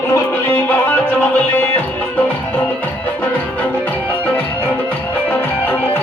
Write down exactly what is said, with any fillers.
चमकली बाबा चमकली